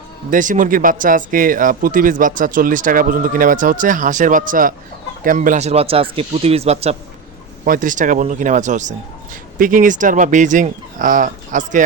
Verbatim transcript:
দেশি মুরগির বাচ্চা আজকে প্রতি পিস বাচ্চা চল্লিশ টাকা পর্যন্ত কিনে বেচা হচ্ছে। হাঁসের বাচ্চা, ক্যাম্বেল হাঁসের বাচ্চা আজকে প্রতি পিস বাচ্চা পঁয়ত্রিশ টাকা পর্যন্ত কিনে বেচা হচ্ছে। পিকিং স্টার বা বেইজিং আজকে